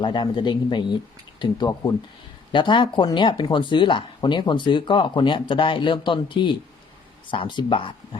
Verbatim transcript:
รายได้มันจะเด้งขึ้นไปอย่างนี้ถึงตัวคุณแล้วถ้าคนนี้เป็นคนซื้อล่ะคนนี้คนซื้อก็คนนี้จะได้เริ่มต้นที่สามสิบบาทนะ